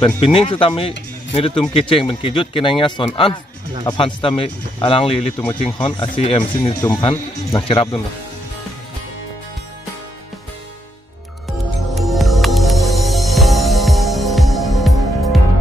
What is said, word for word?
เป็นปีนี้สุดท้ายมีในเรื่องกิจเจงเป็นกิจยุทธกินงานสอนอันอภันสุดท้ายมีอลังลีลิตุมาจิงฮอนอาซีเอ็มซินิตุมพันนักจิรับดุน